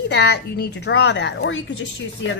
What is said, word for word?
that, you need to draw that, or you could just choose the other